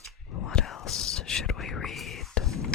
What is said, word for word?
What else should we read?